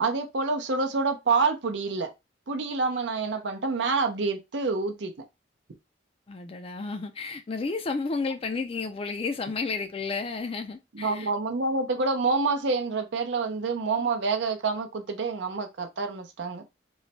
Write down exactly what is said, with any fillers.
அதேபோல சுட சுட பால் பொடி இல்ல. பொடி இல்லாம நான் என்ன பண்ணிட்டேன், மேல அப்படி எடுத்து ஊத்திட்டேன். அடடா! நெறைய சம்பவங்கள் பண்ணியிருக்கீங்க போலயே சமையல் அறைக்குள்ள. ஆமா. முந்தா நேத்து கூட மோமோஸ் என்ற பேர்ல வந்து மோமோ வேக வைக்காம குடுத்துட்டு எங்க அம்மா கத்த ஆரம்பிச்சுட்டாங்க.